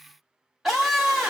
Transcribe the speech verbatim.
(no speech)